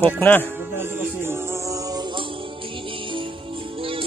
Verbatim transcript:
Cook na.